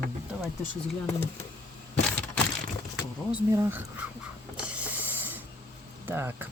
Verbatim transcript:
Давайте щось глянемо по розмірах. Так,